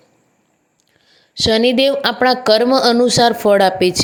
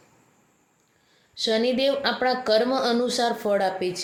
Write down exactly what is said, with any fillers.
શનિદેવ આપણા કર્મ અનુસાર ફળ આપે છે.